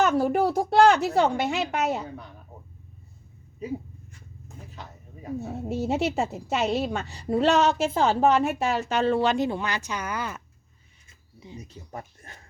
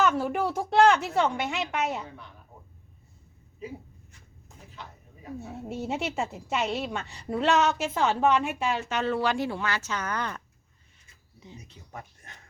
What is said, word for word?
รอบหนูดูทุกรอบที่ส่งไปให้ไปอ่ะไม่มานะอดจริงไม่ขายไม่อยากขายดีนะที่ตัดสินใจรีบมาหนูรอเกสรบอลให้ตาตาล้วนที่หนูมาช้านี่เขียวปัด